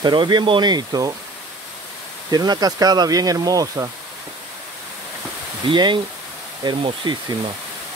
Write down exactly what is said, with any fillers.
Pero es bien bonito. Tiene una cascada bien hermosa. Bien hermosísima.